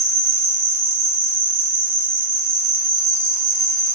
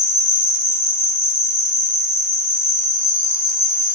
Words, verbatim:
(no speech)